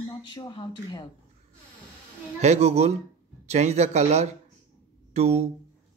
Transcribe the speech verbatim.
Not sure how to help. Hey Google, change the color to